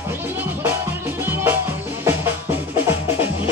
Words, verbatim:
(no speech)